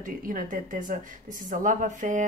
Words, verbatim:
you know, that there's a, this is a love affair.